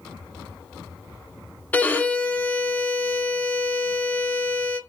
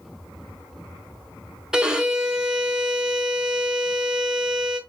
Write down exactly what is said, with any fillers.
(no speech)